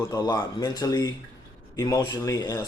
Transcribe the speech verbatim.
with a lot mentally, emotionally, and